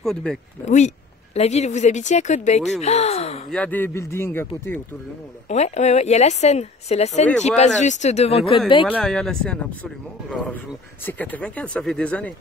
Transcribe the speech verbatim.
Côte-Bec. Oui, la ville où vous habitiez à Côte-Bec. Oui, oui, il y a des buildings à côté autour de nous. Là. Ouais, ouais, ouais. Il y a la Seine. C'est la Seine oui, qui voilà. passe juste devant Côte-Bec. Voilà, il y a la Seine, absolument. C'est quatre-vingt-quinze, ça fait des années.